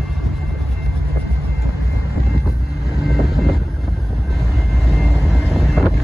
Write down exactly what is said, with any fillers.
(no speech)